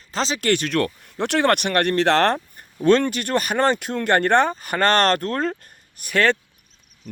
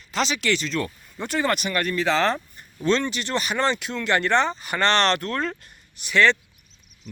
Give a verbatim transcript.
다섯 개의 지주. 이쪽에도 마찬가지입니다. 원지주 하나만 키운 게 아니라 하나, 둘, 셋,